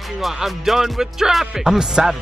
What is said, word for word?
I'm done with traffic. I'm a savage.